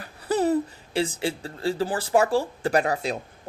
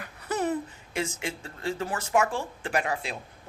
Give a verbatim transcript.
is it, the more sparkle, the better I feel.